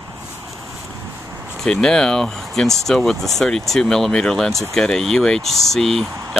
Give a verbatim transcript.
Okay, now, again still with the thirty-two millimeter lens, we've got a U H C